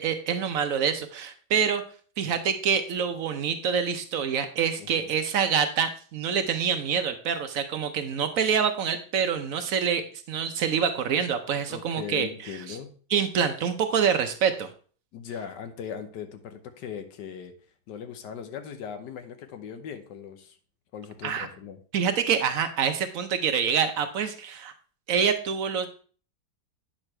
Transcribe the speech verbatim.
e- es lo malo de eso. Pero fíjate que lo bonito de la historia es que esa gata no le tenía miedo al perro, o sea, como que no peleaba con él, pero no se le, no se le iba corriendo. Ah, pues eso Ok, como que entiendo. implantó un poco de respeto. Ya, ante, ante tu perrito que, que no le gustaban los gatos, ya me imagino que conviven bien con los, con los otros Ah, gatos, ¿no? fíjate que, ajá, a ese punto quiero llegar. Ah, pues ella tuvo los